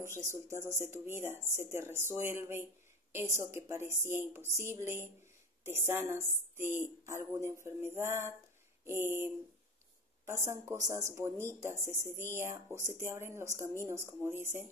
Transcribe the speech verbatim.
los resultados de tu vida, se te resuelve eso que parecía imposible, te sanas de alguna enfermedad, eh, pasan cosas bonitas ese día o se te abren los caminos, como dicen,